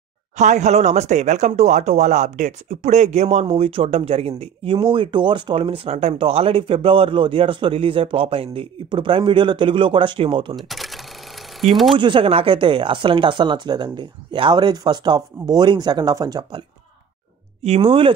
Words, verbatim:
Hi hello నమస్తే welcome to auto Wala updates. ఇప్పుడే game on movie చూడడం జరిగింది. ఈ movie two hours twelve minutes run టైమ్తో already ఫిబ్రవరిలో థియేటర్స్లో రిలీజ్ అయి ఫ్లాప్ అయింది. ఇప్పుడు ప్రైమ్ వీడియోలో తెలుగులో కూడా స్ట్రీమ్ అవుతుంది. ఈ మూవీ చూసాక నాకైతే అస్సలు అంటే అస్సలు నచ్చలేదండి. Average first half, boring second half అని చెప్పాలి. ఈ మూవీలో